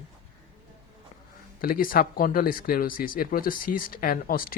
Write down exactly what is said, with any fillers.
তাহলে কি subchondral sclerosis. এরপর হচ্ছে সিস্ট অ্যান্ড অস্টিও